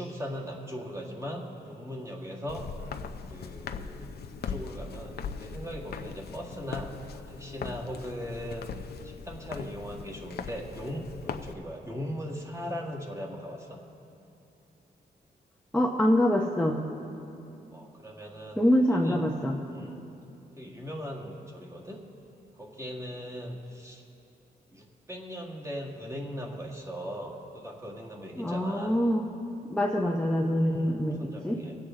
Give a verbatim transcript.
수산은 남쪽으로 가지만 용문역에서 그쪽으로 가면 생각해 보면 이제 버스나 택시나 혹은 식당차를 이용하는 게 좋은데 용 저기 뭐야 용문사라는 절에 한번 가봤어? 어, 안 가봤어. 어 그러면은 용문사 안 가봤어. 음, 되게 유명한 절이거든. 거기에는 육백 년 된 은행나무가 있어. 너도 아까 은행나무 얘기했잖아. 아, 맞아 맞아 나도 은행나무 얘기했지.